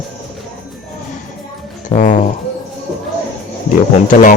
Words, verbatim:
ก็เดี๋ยวผมจะลอง